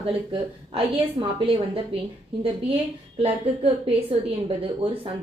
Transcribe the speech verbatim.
மகளுக்கு ஐஏஎஸ் மாப்பிள்ளை வந்த பின் இந்த பிஏ கிளர்க்குக்கு பேசுவது என்பது ஒரு சந்தேகம்.